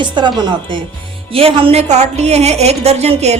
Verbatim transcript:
इस तरह बनाते हैं। ये हमने काट लिए हैं एक दर्जन केले।